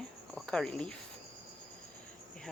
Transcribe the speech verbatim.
or curry leaf.